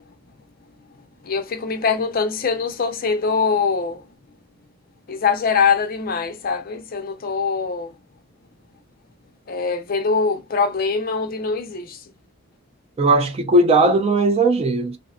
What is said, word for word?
E eu fico me perguntando se eu não estou sendo exagerada demais, sabe? Se eu não tô é, vendo problema onde não existe. Eu acho que cuidado não é exagero.